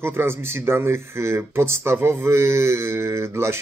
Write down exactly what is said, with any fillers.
transmisji danych podstawowy dla